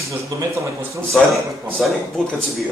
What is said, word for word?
Между предметом и конструкцией. Сзади, сзади будет кольцевие.